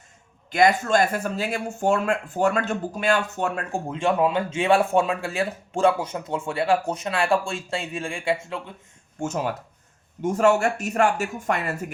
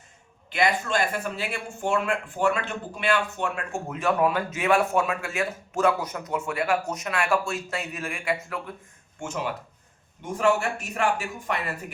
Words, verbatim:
Cash flow ऐसे समझेंगे, वो फॉर्मेट फॉर्मेट जो बुक में है उस फॉर्मेट को भूल जाओ, नॉर्मल ये वाला फॉर्मेट कर लिया तो पूरा क्वेश्चन सॉल्व हो जाएगा। क्वेश्चन आएगा कोई इतना इजी लगे कैश फ्लो पूछो मत। दूसरा हो गया। तीसरा आप देखो फाइनेंसिंग